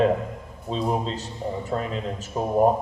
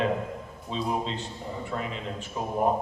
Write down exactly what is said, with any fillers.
We will be uh, training in school walk.